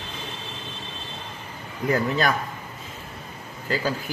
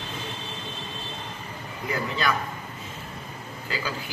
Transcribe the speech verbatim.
liền với nhau. Thế còn khi